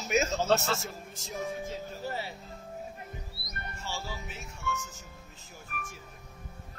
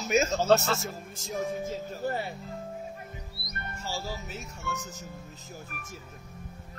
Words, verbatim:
美好的事情我们需要去见证，对，好的美好的事情我们需要去见证。